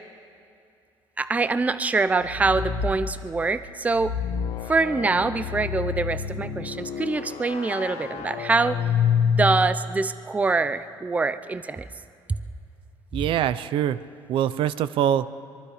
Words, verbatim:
I am not sure about how the points work. So for now, before I go with the rest of my questions, could you explain me a little bit on that? How does the score work in tennis? Yeah, sure. Well, first of all,